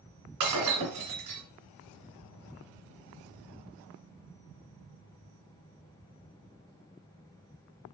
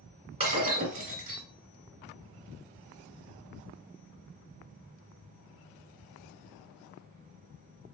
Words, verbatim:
(no speech)